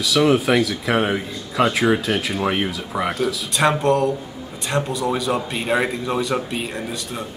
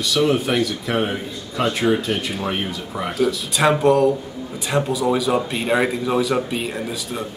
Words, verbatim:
Some of the things that kind of caught your attention while you was at practice. The tempo, the tempo's always upbeat, everything's always upbeat, and just the